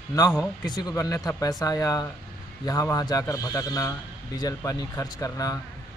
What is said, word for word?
ना हो, किसी को भी अन्यथा पैसा या यहाँ वहाँ जाकर भटकना, डीजल पानी खर्च करना